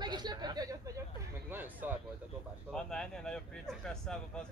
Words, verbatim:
Meg is lepődni, hogy ott vagyok. Meg nagyon szar volt a dobás. Anna, ennél nagyobb principes szába,